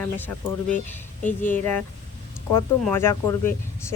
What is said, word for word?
মেশা করবে, এই যে এরা কত মজা করবে।